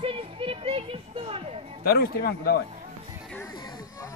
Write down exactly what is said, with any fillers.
Что, не перепрыгнешь, что ли? Вторую стремянку давай.